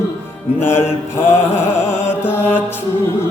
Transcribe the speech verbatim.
날 받아주